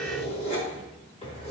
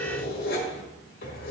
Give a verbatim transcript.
(no speech)